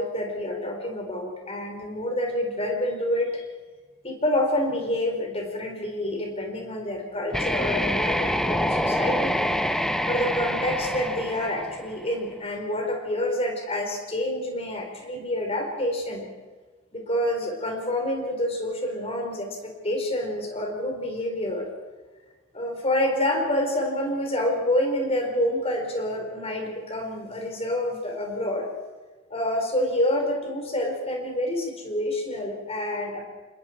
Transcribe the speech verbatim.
that we are talking about, and the more that we delve into it, people often behave differently depending on their culture, environment, or society, or the context that they are actually in. And what appears as, as change may actually be adaptation, because conforming to the social norms, expectations, or group behavior. Uh, for example, someone who is outgoing in their home culture might become reserved abroad. Uh, so here the true self can be very situational, and